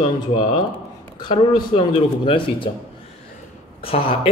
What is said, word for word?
왕조와 카롤루스 왕조로 구분할 수 있죠. 가